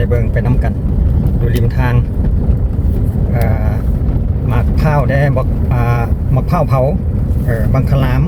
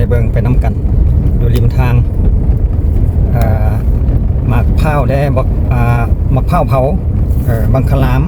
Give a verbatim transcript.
เบิ่งไปน้ำกันอยู่ริมทางมะพร้าวได้บักมะพร้าวเผาบังคลาม